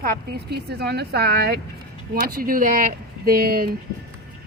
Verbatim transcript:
Pop these pieces on the side. Once you do that, then